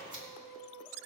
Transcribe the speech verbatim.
(no speech)